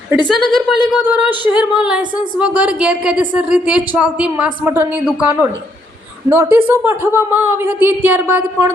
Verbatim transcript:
ડીસા નગરપાલિકા દ્વારા શહેરમાં લાયસન્સ વગર ગેરકાયદેસર રીતે ચાલતી માંસ મટનની દુકાનોની નોટિસો પાઠવવામાં આવી હતી. ત્યારબાદ પણ